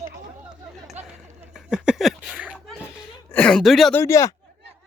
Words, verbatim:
দুইটা দুইটা